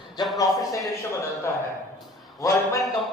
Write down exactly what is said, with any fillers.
जब profit cell ratio बदलता है, वर्कमैन